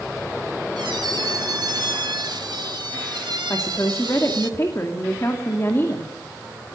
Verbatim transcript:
I suppose you read it in the paper in the account from Janina.